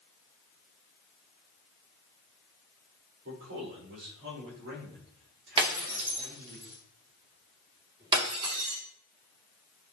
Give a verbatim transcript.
For Colin was hung with raiment,